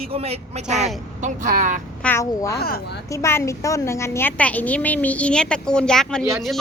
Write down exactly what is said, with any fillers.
ก็ไม่ไม่ใช่ต้องผ่าผ่าหัวที่บ้านมีต้นหนึ่งอันเนี้ยแต่อันนี้ไม่มีอีเนี้ยตระกูลยักษ์มันมี